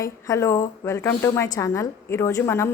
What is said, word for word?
Hello welcome to my channel. ఈరోజు మనం